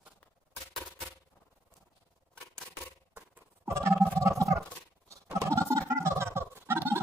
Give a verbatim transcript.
(no speech)